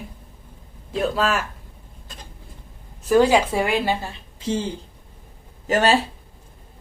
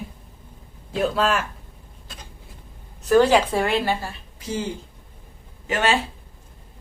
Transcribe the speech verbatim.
เยอะมากซื้อมาจากเซเว่นนะคะพี่เยอะไหม